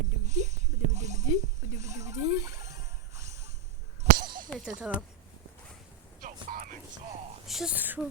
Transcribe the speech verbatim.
Neyse tamam. Şu